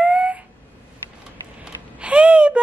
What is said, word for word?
Hey,